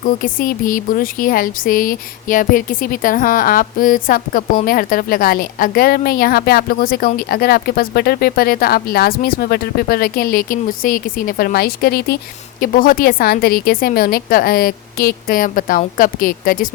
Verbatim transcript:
को किसी भी ब्रश की हेल्प से या फिर किसी भी तरह आप सब कपों में हर तरफ लगा लें। अगर मैं यहाँ पे आप लोगों से कहूँगी अगर आपके पास बटर पेपर है तो आप लाजमी इसमें बटर पेपर रखें, लेकिन मुझसे ये किसी ने फरमाइश करी थी कि बहुत ही आसान तरीके से मैं उन्हें केक का बताऊँ, कप केक का, जिसमें